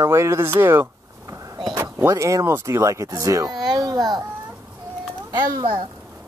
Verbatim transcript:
Our way to the zoo. Wait. What animals do you like at the zoo? Animal. Animal.